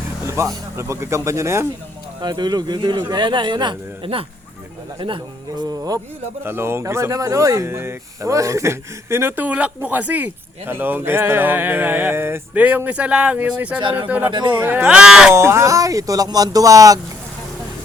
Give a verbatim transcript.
Ano ba? Ano ba gagamba nyo na yan? Ah, tulog, tulog. Ayan na, ayan na. Ayan na. Ayan na. Oh, hop. Talonggis ang putik. Tinutulak mo kasi. Talonggis, talonggis. Di, yung isa lang. Yung isa lang yung tulak mo. Tulak mo. Ay, tulak mo ang duwag.